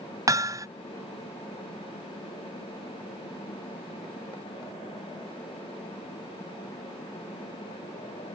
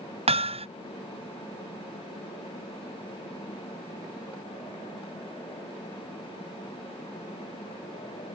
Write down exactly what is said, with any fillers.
(no speech)